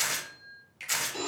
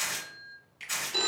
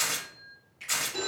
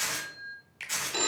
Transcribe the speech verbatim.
(no speech)